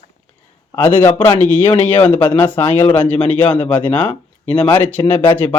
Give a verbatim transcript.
அதுக்கப்புறம் அன்றைக்கி ஈவினிங்கே வந்து பார்த்திங்கன்னா சாயங்காலம் ஒரு அஞ்சு மணிக்கே வந்து பார்த்திங்கன்னா இந்த மாதிரி சின்ன பேட்சை